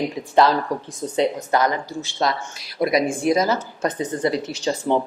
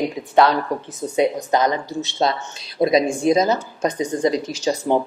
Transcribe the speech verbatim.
in predstavnikov, ki so se ostala društva organizirala, pa ste za zavetišča smo